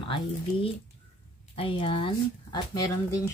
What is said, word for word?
Ivy. Ayan. At meron din